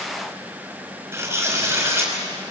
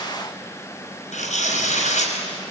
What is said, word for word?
(no speech)